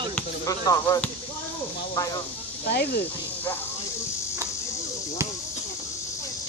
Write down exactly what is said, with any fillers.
Five.